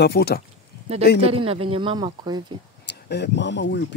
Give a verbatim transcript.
tafuta. Na daktari hey, na venye mama kwa hivi. Eh, mama huyu